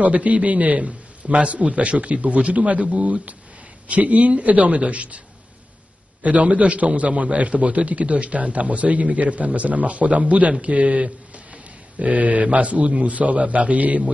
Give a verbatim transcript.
رابطه‌ای بین مسعود و شکری به وجود اومده بود که این ادامه داشت ادامه داشت تا اون زمان و ارتباطاتی که داشتن، تماسایی که میگرفتن. مثلا من خودم بودم که مسعود، موسی و بقیه